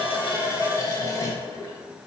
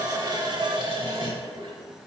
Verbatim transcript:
(no speech)